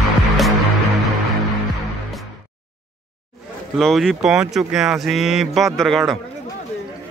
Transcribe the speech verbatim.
लो जी पहुंच चुके हैं असी बहादरगढ़।